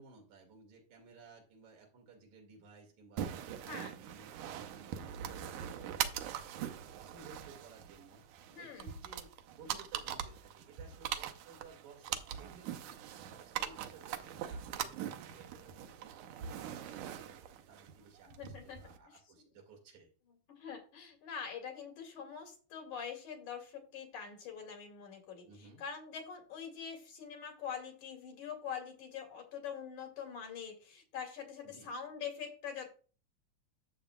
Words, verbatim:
প্রবণতা এবং যে ক্যামেরা কিংবা এখনকার যেগুলো ডিভাইস কিংবা হ্যাঁ। বিরক্ত করার জন্য এই হুম। যে, যে গভীরতা বলতে থাকি এটা আসলে দর্শক বা দর্শককে বিরক্ত সেই বিষয়টা আসলে সিনেমার দিকে আসলে দর্শকরা তাদেরকে বেশি আকর্ষিত আ আকর্ষিত করছে। না, এটা কিন্তু সমস্ত বয়সের দর্শককেই টানছে বলে আমি মনে করি। হু, হু। কারণ দেখুন ওই যে সিনেমা কোয়ালিটি, ভিডিও কোয়ালিটি যে অতটা উন্নত মানের, তার সাথে, সাথে জি। সাউন্ড ইফেক্ট টা যত